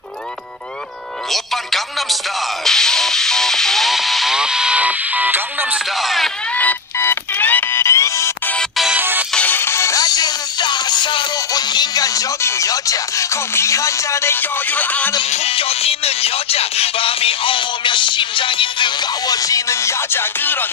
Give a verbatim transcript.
오빤 강남스타일 강남스타일 낮에는 따사로운 인간적인 여자 커피 한 잔에 여유를 아는 품격 있는 여자 밤이 오면 심장이 뜨거워지는 여자 그런